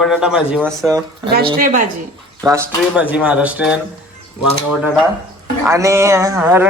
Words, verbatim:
बटाटा भाजी मस्त राष्ट्रीय भाजी राष्ट्रीय भाजी महाराष्ट्रीयन वांगा बटाटा आणि